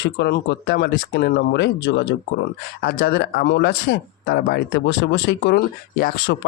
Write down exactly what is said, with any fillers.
বশীকরণ করতে আমার স্ক্রিনের নম্বরে যোগাযোগ করুন। আর যাদের আমল আছে তারা বাড়িতে বসে বসেই করুন। একশো